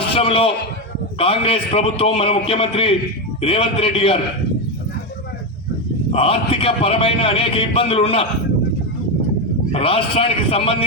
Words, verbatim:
రాష్ట్రంలో కాంగ్రెస్ ప్రభుత్వం మన ముఖ్యమంత్రి రేవంత్ రెడ్డి గారు ఆర్థిక పరమైన అనేక ఇబ్బందులు ఉన్నా రాష్ట్రానికి సంబంధించి